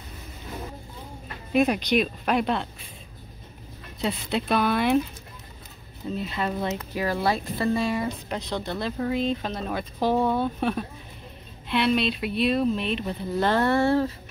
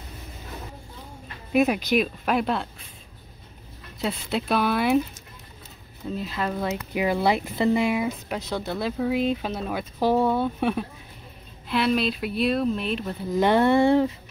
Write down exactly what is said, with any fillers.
These are cute. Five bucks. Just stick on. And you have like your lights in there. Special delivery from the North Pole. Handmade for you. Made with love.